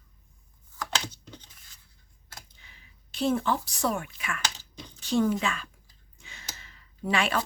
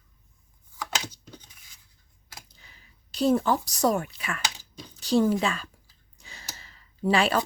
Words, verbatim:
King of Swords ค่ะ King ดาบ Knight of